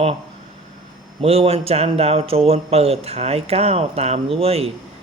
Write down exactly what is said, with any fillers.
เมื่อวันจันทร์ดาวโจนส์เปิดท้ายเก้าตามด้วย